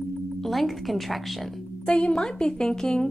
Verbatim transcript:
Length contraction. So you might be thinking,